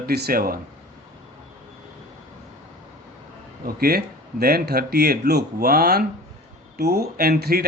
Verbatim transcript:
thirty-seven. Okay, then thirty-eight. Look, one, two and three